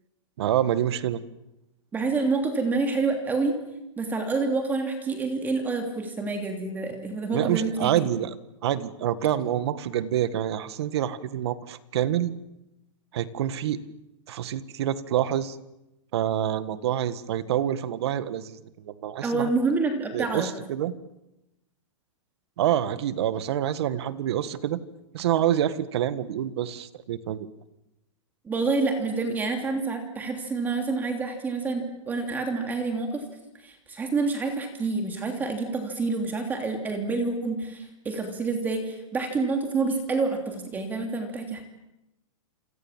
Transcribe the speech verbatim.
اه، ما دي مشكلة. باحس إن الموقف في دماغي حلو أوي، بس على أرض الواقع وأنا باحكيه إيه ال إيه القرف والسماجة دي، ده ده لا، موقف مش عادي، رومانسية. لا عادي، انا بتكلم عن مواقف جدية كمان. حاسس ان انت لو حكيتي الموقف كامل هيكون في تفاصيل كتيرة تتلاحظ، فالموضوع هيز- هيطول، فالموضوع هيبقى لذيذ. لكن لما بحس هو ان حد المهم إنك تبقى بيقص بتعرف. كده. اه اكيد، اه بس انا بحس لما حد بيقص كده، بحس ان هو عاوز يقفل كلام وبيقول بس تقريبا كده. والله لأ، مش دايمًا، يعني أنا فعلًا ساعات باحس إن أنا مثلًا عايزة أحكي مثلًا وأنا قاعدة مع أهلي موقف، بس باحس إن أنا مش عارفة أحكيه، مش عارفة أجيب تفاصيله، مش عارفة ال ألم لهم التفاصيل إزاي، باحكي الموقف وهُم بيسألوا على التفاصيل، يعني فاهم أنت لمّا بتحكي